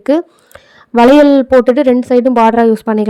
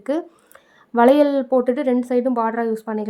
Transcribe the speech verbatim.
வளையல் போட்டுட்டு ரெண்டு சைடும் பார்டராக யூஸ் பண்ணிக்கலாம்.